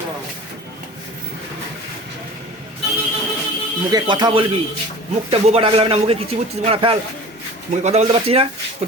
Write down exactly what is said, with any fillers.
মুখে কথা বলবি, মুখটা বোবা ডাকলে হবে না, মুখে কিছু বুঝছিস না, ফেল, মুখে কথা বলতে পারছিস না।